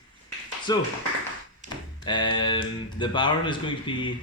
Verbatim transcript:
So, um, the Baron is going to be